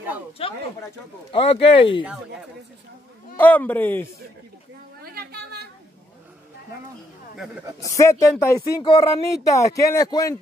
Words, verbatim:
Ok. Hombres. setenta y cinco ranitas. ¿Quién les cuenta?